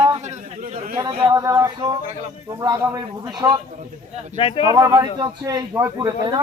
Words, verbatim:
এখানে যারা যারা আছো তোমরা আগামীর ভবিষ্যৎ সবার বাড়ি চলছে এই জয়পুরে, তাই না?